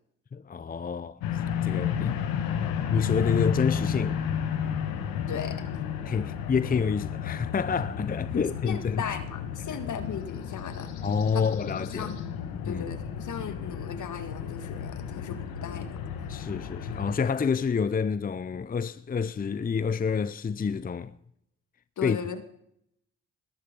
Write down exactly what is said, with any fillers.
哦，这个你所谓的这个真实性，对，挺也挺有意思的，挺现真。代嘛，现代背景下的，它哦，我了解。不像，对对嗯，对，它不像哪吒一样，就是它是古代嘛。是是是，哦，所以它这个是有在那种二十二十一、二十二世纪这种背景。对对对，